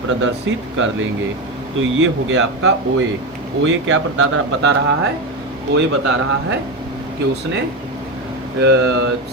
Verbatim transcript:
प्रदर्शित कर लेंगे। तो ये हो गया आपका ओ ए। ओ ए क्या बता बता रहा है? ओ ए बता रहा है कि उसने